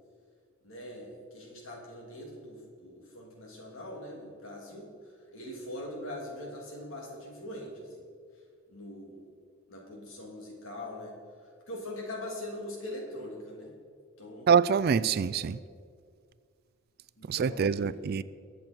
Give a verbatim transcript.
né, que a gente está tendo dentro do, do funk nacional, né, no Brasil, ele fora do Brasil já está sendo bastante influente assim, no, na produção musical, né? Porque o funk acaba sendo música eletrônica, né? Então, relativamente, sim, sim. Com certeza. E